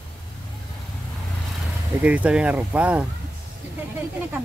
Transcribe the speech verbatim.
Es que sí está bien arropada.